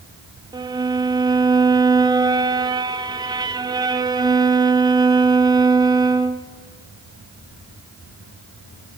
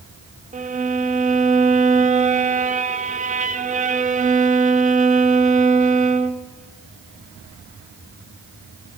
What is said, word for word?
(no speech)